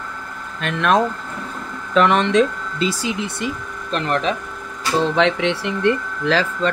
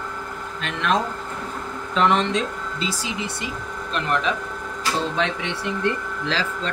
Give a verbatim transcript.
And now turn on the D C D C converter. So by pressing the left button